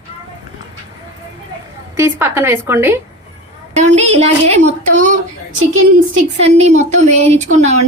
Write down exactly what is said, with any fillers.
తీసి పక్కన వేసుకోండి. ఇలాగే మొత్తం చికెన్ స్టిక్స్ అన్ని మొత్తం వేయించుకున్నామండి.